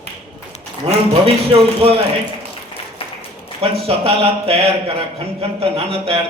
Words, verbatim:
म्हणून भविष्य उज्ज्वल आहे, पण स्वतःला तयार करा, खणखणत नाणं तयार